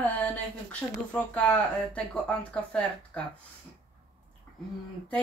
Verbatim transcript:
największego wroga tego Antka Fertka. Tej